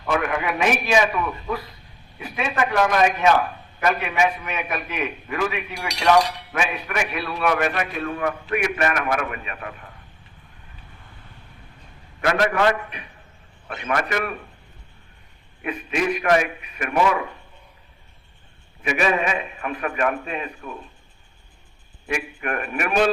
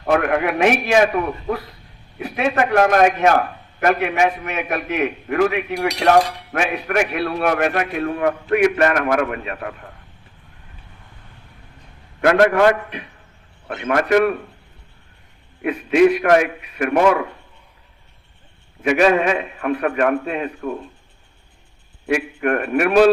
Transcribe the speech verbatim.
और अगर नहीं किया तो उस स्टेज तक लाना है कि हाँ कल के मैच में, कल के विरोधी टीम के खिलाफ मैं इस तरह खेलूंगा, वैसा खेलूंगा। तो ये प्लान हमारा बन जाता था। गंडक घाट और हिमाचल इस देश का एक सिरमौर जगह है, हम सब जानते हैं इसको। एक निर्मल